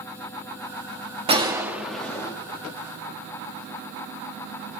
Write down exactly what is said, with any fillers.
(no speech)